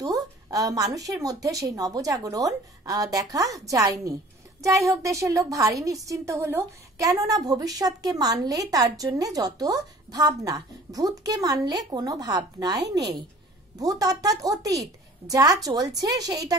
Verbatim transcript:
কিন্তু মানুষের মধ্যে সেই নবজাগরণ দেখা যায়নি। যাই হোক, দেশের লোক ভারী নিশ্চিন্ত হলো, কেননা ভবিষ্যৎকে মানলেই তার জন্য যত ভাবনা, ভূতকে মানলে কোনো ভাবনাই নেই। ভূত অর্থাৎ অতীত, যা চলছে সেইটা